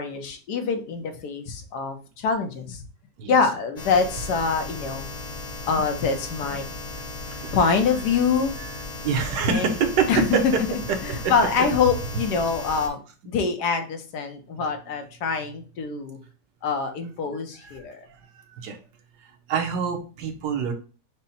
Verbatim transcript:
flourish even in the face of challenges. Yes. Yeah, that's uh, you know, uh, that's my point of view. Yeah. And well, I hope you know um, they understand what I'm trying to uh, impose here. Yeah. I hope people learn.